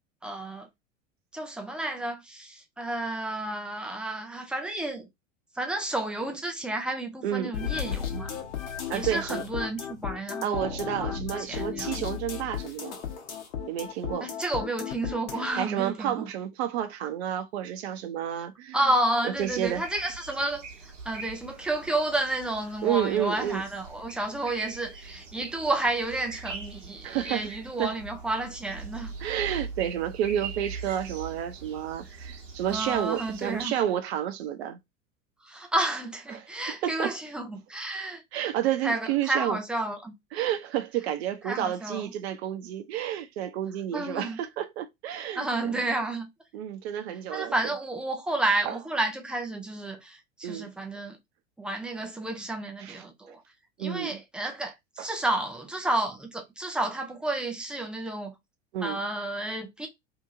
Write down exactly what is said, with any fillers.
呃，叫什么来着？呃，反正也，反正手游之前还有一部分那种页游嘛，嗯、也是很多人去玩。啊，我知道什么什么七雄争霸什么的。有没有听过？哎、这个我没有听说过。还什么泡什么泡泡糖啊，或者是像什么哦，对对对，它这个是什么？呃，对，什么 Q Q 的那种网游啊啥的，嗯嗯嗯、我小时候也是一度还有点沉迷，也一度往里面花了钱呢。对，什么 Q Q 飞车，什么什么什么炫舞，什么炫舞糖什么的。啊，对 ，Q Q 炫舞。啊，对对 ，Q Q 炫舞太好笑了，就感觉古早的记忆正在攻击，正在攻击你是吧？嗯，对啊。嗯，真的很久了。但是反正我我后来我后来就开始就是。就是反正玩那个 Switch 上面的比较多，嗯、因为呃感至少至少至少它不会是有那种、嗯、呃 B